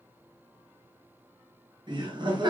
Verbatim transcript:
Yeah.